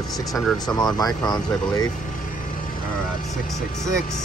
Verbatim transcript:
six hundred some odd microns, I believe. All right, six six six.